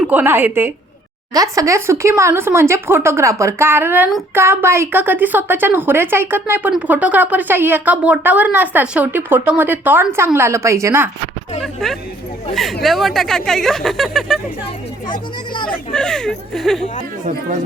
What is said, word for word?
कोण आहे ते? जगात सगळ्यात सुखी माणूस म्हणजे फोटोग्राफर. कारण का बायका कधी स्वतःच्या नवऱ्याचं ऐकत नाही, पण फोटोग्राफरच्या एका बोटावर नसतात. शेवटी फोटोमध्ये तोंड चांगलं आलं पाहिजे ना. लय मोठा काका